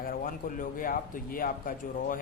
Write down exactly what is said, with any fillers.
अगर वन को लोगे आप तो ये आपका जो रो है